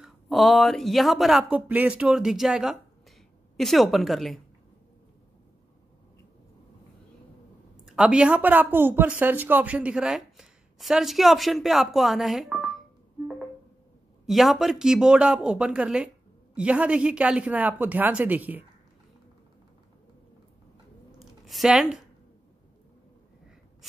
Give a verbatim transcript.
और यहाँ पर आपको प्ले स्टोर दिख जाएगा, इसे ओपन कर लें। अब यहाँ पर आपको ऊपर सर्च का ऑप्शन दिख रहा है, सर्च के ऑप्शन पे आपको आना है। यहाँ पर कीबोर्ड आप ओपन कर लें। यहाँ देखिए क्या लिखना है, आपको ध्यान से देखिए, सेंड